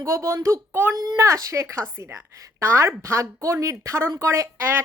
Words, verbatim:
বঙ্গবন্ধু কন্যা শেখ হাসিনা তার ভাগ্য নির্ধারণ করে এক